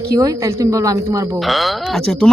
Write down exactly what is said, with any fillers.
কি হয় তাহলে তুমি বলবো আমি তোমার বউ। আচ্ছা তোমার